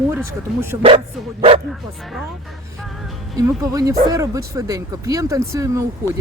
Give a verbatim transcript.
Морічка, тому що в нас сьогодні купа справ, і ми повинні все робити швиденько. П'ємо, танцюємо, уходимо.